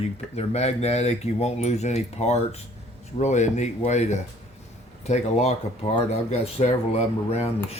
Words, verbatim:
You, they're magnetic, you won't lose any parts. It's really a neat way to take a lock apart. I've got several of them around the